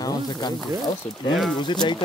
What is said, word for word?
How was the country? Was it like